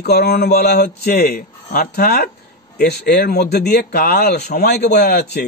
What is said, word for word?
করণ বলা হচ্ছে, অর্থাৎ এর মধ্যে দিয়ে কাল সময়কে বোঝা যাচ্ছে।